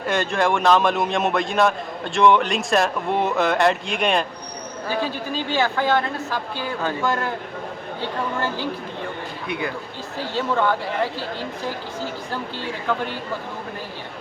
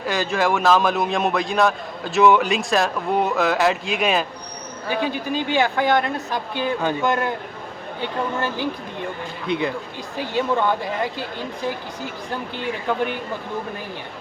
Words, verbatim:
जो है वो नामालूम या मुबैना जो लिंक्स हैं वो ऐड किए गए हैं। लेकिन जितनी भी एफ आई आर है ना सबके ऊपर एक उन्होंने लिंक दिए हुए हैं, ठीक है, तो इससे ये मुराद है कि इनसे किसी किस्म की रिकवरी मतलूब नहीं है।